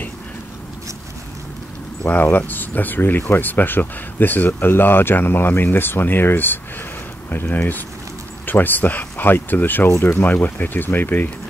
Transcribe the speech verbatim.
Wow, that's that's really quite special. This is a, a large animal. I mean, this one here is, I don't know, is twice the height to the shoulder of my whippet. Is maybe